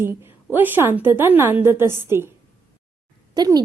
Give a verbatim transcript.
व शांतता नांदत असते. तर